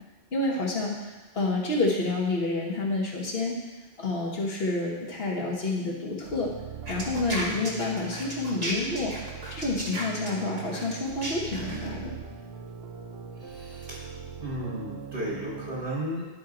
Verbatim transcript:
因为好像，呃，这个群聊里的人，他们首先，呃，就是不太了解你的独特，然后呢，也没有办法欣赏你的幽默，这种情况下的话，好像双方都挺尴尬的。嗯，对，有可能